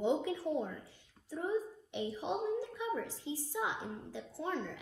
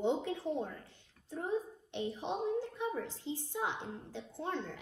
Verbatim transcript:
Woken horror. Through a hole in the covers, he saw in the corner